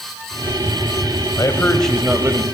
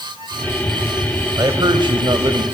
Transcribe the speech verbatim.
I have heard she's not living